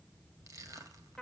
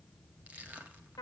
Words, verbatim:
(no speech)